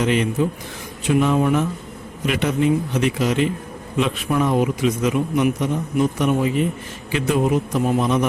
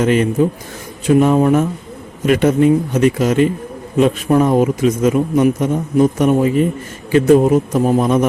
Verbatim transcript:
ಎಂದು ಚುನಾವಣಾ ರಿಟರ್ನಿಂಗ್ ಅಧಿಕಾರಿ ಲಕ್ಷ್ಮಣ ಅವರು ತಿಳಿಸಿದರು. ನಂತರ ನೂತನವಾಗಿ ಗೆದ್ದವರು ತಮ್ಮ ಮನದ